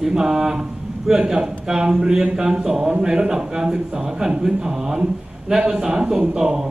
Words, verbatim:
ที่มาเพื่อจัดการเรียนการสอนในระดับการศึกษาขั้นพื้นฐานและประสานส่งต่อ